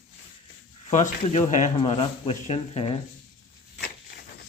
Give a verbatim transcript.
first जो है हमारा क्वेश्चन है